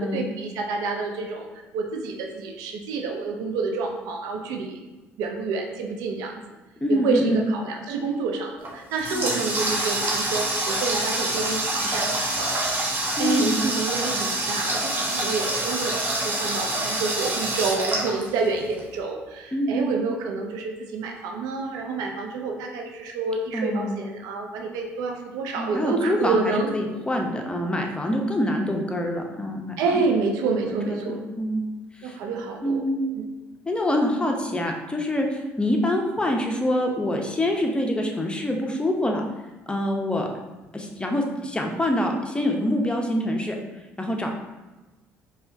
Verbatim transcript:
对比一下大家的这种我自己的自己实际的我的工作的状况，然后距离远不远、近不近这样子，也会是一个考量。这是工作上的。那生活上的就是说，比如说我现在家里跟房贷，因为你可能压力很大的，就是有的工作就看到可能就是一周或者是再远一点的周。哎，我有没有可能就是自己买房呢？然后买房之后，大概就是说地税保险啊、管理费都要付多少？我还有租房还是可以换的啊，买房就更难动根儿了啊。买房哎，没错，没错，没错，嗯要考虑好多。嗯，哎，那我很好奇啊，就是你一般换是说我先是对这个城市不舒服了，呃，我然后想换到先有一个目标新城市，然后找